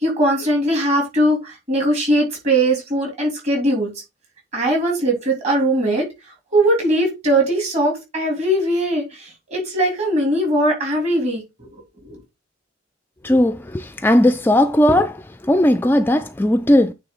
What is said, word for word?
You constantly have to negotiate space, food, and schedules. I once lived with a roommate who would leave dirty socks everywhere. It's like a mini war every week. True. And the sock war? Oh my god, that's brutal.